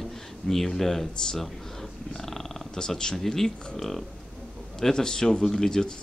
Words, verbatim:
не является достаточно велик, это все выглядит